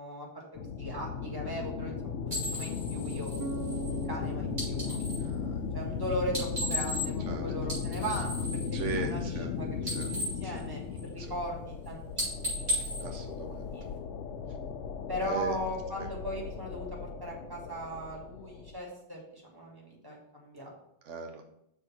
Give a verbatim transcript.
a parte questi gatti che avevo, però insomma mai più io, cane mai più, non, c'è un dolore troppo grande quando poi loro se ne vanno, perché sì, è una vita sì, che sì, insieme, i ricordi, tantissimi. Assolutamente. Però eh, quando eh. poi mi sono dovuta portare a casa lui, Chester, diciamo la mia vita è cambiata. Eh,